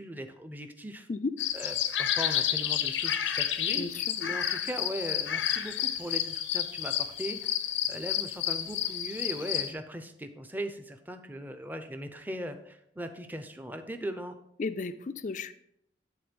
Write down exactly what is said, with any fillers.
ou d'être objectif. Mmh mh. Heu, parfois, on a tellement de choses qui Bien s'accumulent. sûr. Mais en tout cas, ouais, heu, merci beaucoup pour l'aide et le soutien que tu m'as apporté. Heu, là, je me sens quand même beaucoup mieux et ouais, j'apprécie tes conseils. C'est certain que, heu, ouais, je les mettrai, heu, en application, heu, dès demain. Et bah, écoute, heu, je suis